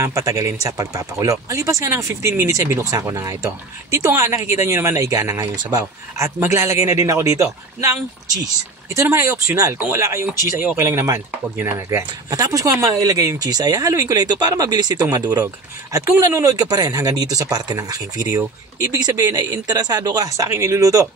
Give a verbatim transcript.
ang patagalin sa pagpapakulo. Malipas nga ng fifteen minutes ay binuksan ko na nga ito. Dito nga nakikita nyo naman na igana nga yung sabaw. At maglalagay na din ako dito ng cheese. Ito naman ay optional. Kung wala kayong cheese ay okay lang naman. Huwag nyo na nagyan. Matapos ko nga mailagay yung cheese ay haluin ko lang ito para mabilis itong madurog. At kung nanonood ka pa rin hanggang dito sa parte ng aking video, ibig sabihin ay interesado ka sa aking niluluto.